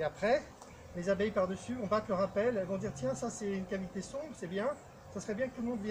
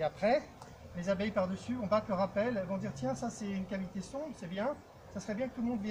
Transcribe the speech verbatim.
Et après, les abeilles par-dessus, on bat le rappel, elles vont dire tiens, ça c'est une cavité sombre, c'est bien, ça serait bien que tout le monde vienne.